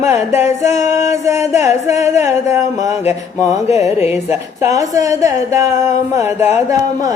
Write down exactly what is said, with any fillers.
மத சத சத மக மகரே ச சத மத